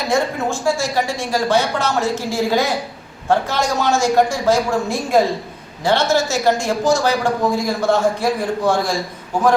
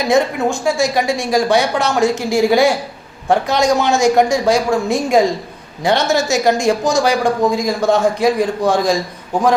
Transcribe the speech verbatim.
நெருப்பின் உஷ்ணத்தை கண்டு நீங்கள் பயப்படாமல் இருக்கின்றீர்களே, தற்காலிகமானதை கண்டு பயப்படும் நீங்கள் நிரந்தரத்தை கண்டு எப்போது பயப்பட போகிறீர்கள் என்பதாக கேள்வி எழுப்புவார்கள். உமர்